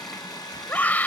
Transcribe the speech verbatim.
(no speech)